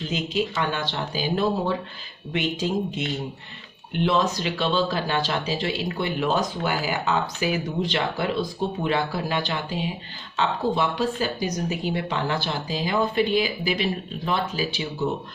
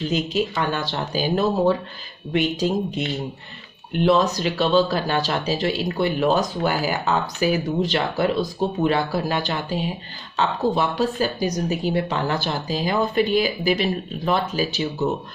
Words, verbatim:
लेके आना चाहते हैं। नो मोर वेटिंग गेम, लॉस रिकवर करना चाहते हैं। जो इनको लॉस हुआ है आपसे दूर जाकर, उसको पूरा करना चाहते हैं, आपको वापस से अपनी ज़िंदगी में पाना चाहते हैं, और फिर ये they will not let you go.